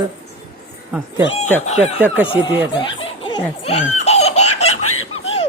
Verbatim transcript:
हा त्या त्या त्या त्या कशी येते आता